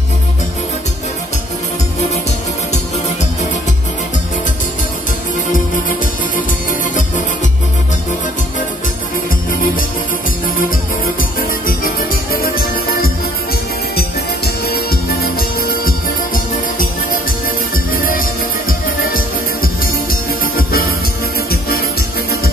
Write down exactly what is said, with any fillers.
(no speech)